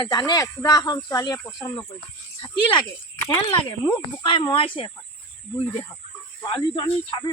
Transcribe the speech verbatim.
জানে কুৰা হ'ম ছোৱালীয়ে পচন্দ নকৰিব ছাতি লাগে ফেন লাগে মোক বোকাই মৰাইছে এখন বুঢ়ী দেহত ছোৱালীজনী চাবি